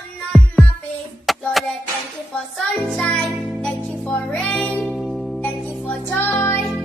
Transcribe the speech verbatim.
on my face. Lord, I thank you for sunshine, thank you for rain, thank you for joy.